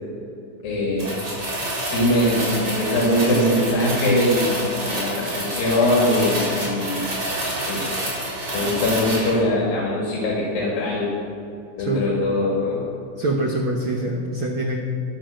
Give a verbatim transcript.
eh, sí me gusta mucho el mensaje y la canción y, y me gusta mucho la, la música que es teatral dentro de Súper, todo, ¿no? súper, súper, sí, se, se entiende